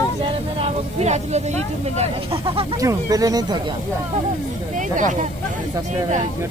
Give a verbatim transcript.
फिर आज मैं तो यूट्यूब में डाला। क्यों पहले नहीं था क्या?